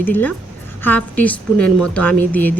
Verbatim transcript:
দিলাম হাফ টি স্পুনের মতো আমি দিয়ে